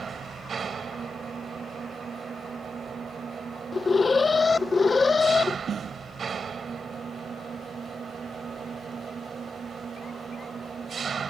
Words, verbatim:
(no speech)